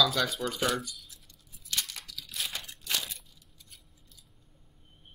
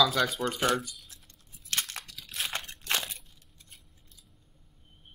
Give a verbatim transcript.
Contact sports cards.